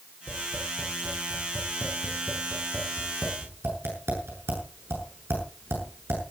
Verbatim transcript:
(no speech)